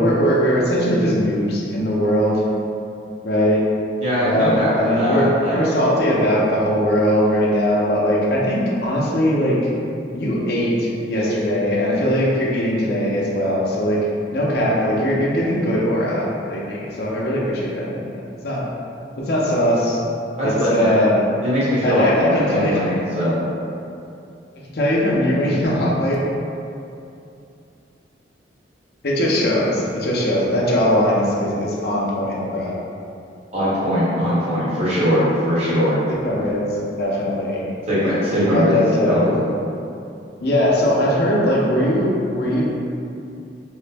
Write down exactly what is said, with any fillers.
We're we're we're essentially just noobs in the world, right? Yeah, no Um, doubt. and we're Uh, we're yeah. salty about the whole world right now, but like I think honestly, like you ate yesterday, and I feel like you're eating today as well. So like no cap, like you're you're giving good aura lately. So I really appreciate that. It's not it's not sauce. That's It's lit, man. uh It makes me I, feel I I can tell you amazing. So I can tell you've been rooting me wrong lately. It just shows. It just shows. And that jawline is is is on point, bro. on point, on point for sure, for sure. Sigma Riz, definitely. Sigma Sigma But Riz. uh, Yep. yeah, so I've heard like were you were you